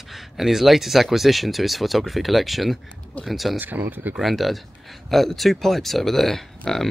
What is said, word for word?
And his latest acquisition to his photography collection, I can turn this camera, look like a granddad, uh, the two pipes over there. Um,